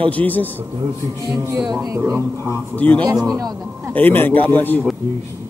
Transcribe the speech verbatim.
know Jesus? But those who choose to walk their own path. Do you know? Yes, we know them. Amen. God bless you.